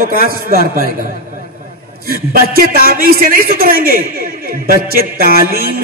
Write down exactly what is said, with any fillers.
कहां से सुधार पाएगा? बच्चे ताबीज से नहीं सुधरेंगे, बच्चे तालीम